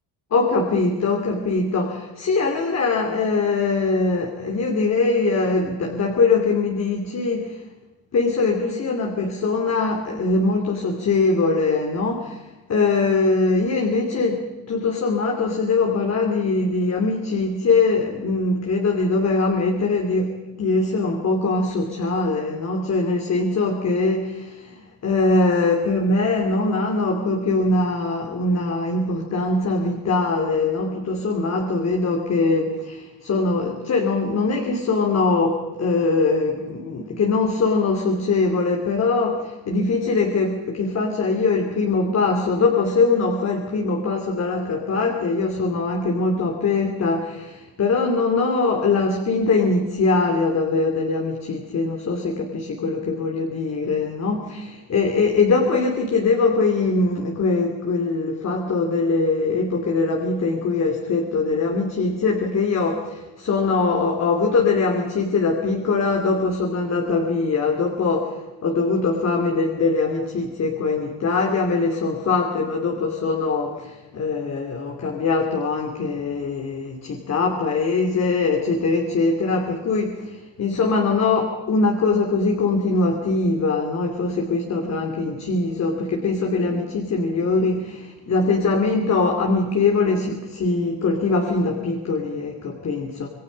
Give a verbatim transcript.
Ho capito, ho capito. Sì, allora eh, io direi, eh, da, da quello che mi dici, penso che tu sia una persona eh, molto socievole, no? Eh, io invece, tutto sommato, se devo parlare di, di amicizie, mh, credo di dover ammettere di, di essere un poco asociale, no? Cioè nel senso che eh, per me non hanno proprio una, una importanza vitale, no? Tutto sommato vedo che sono, cioè non, non è che sono, eh, che non sono socievole, però è difficile che, che faccia io il primo passo. Dopo se uno fa il primo passo dall'altra parte, io sono anche molto aperta, però non ho la spinta iniziale ad avere delle amicizie, non so se capisci quello che voglio dire, no? E, e- e dopo io ti chiedevo quei- que- quel fatto delle epoche della vita in cui hai stretto delle amicizie, perché io sono- ho avuto delle amicizie da piccola, dopo sono andata via, dopo ho dovuto farmi del- delle amicizie qua in Italia, me le sono fatte, ma dopo sono, eh, ho cambiato anche città, paese, eccetera, eccetera, per cui insomma non ho una cosa così continuativa, no? E forse questo avrà anche inciso, perché penso che le amicizie migliori, l'atteggiamento amichevole si, si coltiva fin da piccoli, ecco, penso.